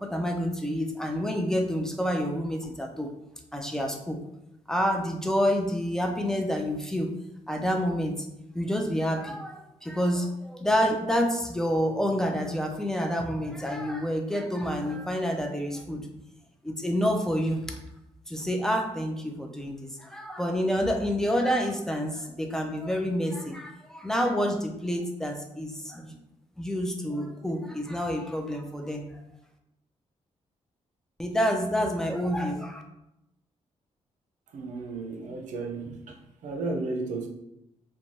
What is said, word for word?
What am I going to eat? And when you get home, discover your roommate is at home and she has cooked. Ah, the joy, the happiness that you feel at that moment, you just be happy because that that's your hunger that you are feeling at that moment, and you will get home and you find out that there is food. It's enough for you to say, ah, thank you for doing this. But in the other in the other instance, they can be very messy. Now wash the plate that is used to cook is now a problem for them. Eh, that's that's my own view. Mm, actually, ah, that's very thoughtful.